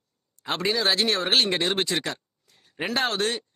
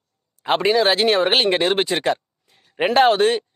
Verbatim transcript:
அப்படின்னு ரஜினி அவர்கள் இங்க நிரூபிச்சிருக்கார். ரெண்டாவது,